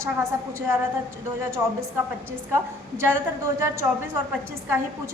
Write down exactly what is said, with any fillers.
अच्छा खासा पूछा जा रहा था दो हज़ार चौबीस का, पच्चीस का, ज़्यादातर दो हज़ार चौबीस और पच्चीस का ही पूछा